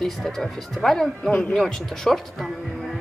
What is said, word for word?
Лист этого фестиваля, но он не очень-то шорт, там